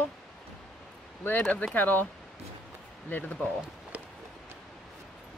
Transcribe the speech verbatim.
Lid of the kettle, lid of the bowl.